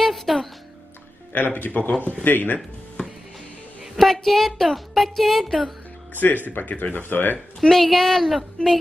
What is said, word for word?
Αυτό. Έλα Πικιπόκο, τι έγινε? Πακέτο, πακέτο. Ξέρεις τι πακέτο είναι αυτό, ε? Μεγάλο, μεγάλο.